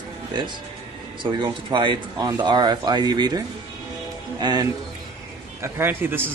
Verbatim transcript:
this. So we're going to try it on the R F I D reader, and apparently this is